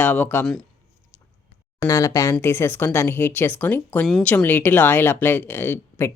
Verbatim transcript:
ఒక నాల ప్యాన్ తీసేసుకొని దాన్ని హీట్ చేసుకొని కొంచెం లిటిల్ ఆయిల్ అప్లై పెట్టి